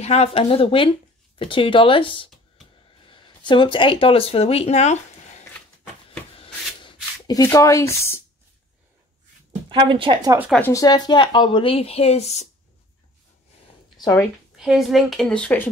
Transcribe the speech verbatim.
We have another win for two dollars. So we're up to eight dollars for the week now. If you guys haven't checked out Scratch and Surf yet, I will leave his, sorry, his link in the description